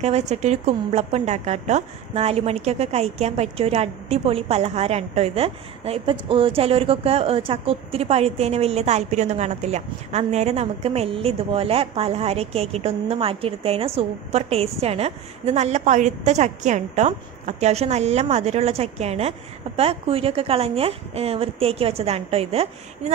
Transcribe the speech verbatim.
ഒക്കെ വെച്ചിട്ടൊരു കുമ്പിളപ്പം ഉണ്ടാക്കാം കേട്ടോ. നാല് മണിക്കൊക്കെ കഴിക്കാൻ പറ്റിയ ഒരു അടിപൊളി പലഹാരമാണ് കേട്ടോ ഇത്. ഇപ്പം ചിലവർക്കൊക്കെ ചക്ക ഒത്തിരി പഴുത്തതിന് വലിയ താല്പര്യമൊന്നും കാണത്തില്ല. അന്നേരം നമുക്ക് മെല്ലെ ഇതുപോലെ പലഹാരമൊക്കെ ആക്കിയിട്ട് ഒന്ന് മാറ്റിയെടുത്ത് കഴിഞ്ഞാൽ സൂപ്പർ ടേസ്റ്റാണ്. ഇത് നല്ല പഴുത്ത ചക്കയാണ് കേട്ടോ, അത്യാവശ്യം നല്ല മധുരമുള്ള ചക്കയാണ്. അപ്പോൾ കുരുവൊക്കെ കളഞ്ഞ് വൃത്തിയാക്കി വെച്ചതാണ് കേട്ടോ ഇത്. ഇനി